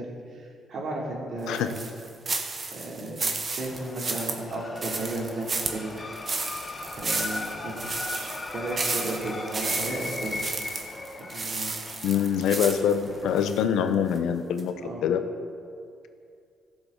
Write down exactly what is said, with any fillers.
حابب أعرف أنت آآ شايف مثلًا أفضل حاجة إنك آآ كلام كده إيه على أساس إمم، إمم، هيبقى أسباب أسبان عمومًا يعني في المطلق آه، كده.